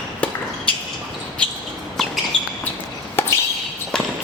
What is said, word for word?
(no speech)